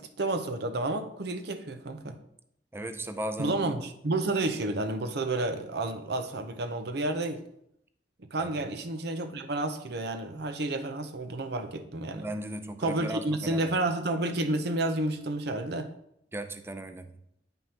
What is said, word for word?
Diploması var adam ama kuryelik yapıyor kanka. Evet işte bazen Bulamamış. Bursa'da yaşıyor bir de. Hani Bursa'da böyle az, az fabrikanın olduğu bir yer değil. Kanka yani işin içine çok referans giriyor yani. Her şey referans olduğunu fark ettim yani. bence de çok Tablet referans çok kelimesinin önemli. referansı tablet kelimesinin biraz yumuşatılmış halde. Gerçekten öyle.